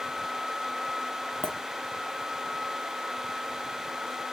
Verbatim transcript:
(no speech)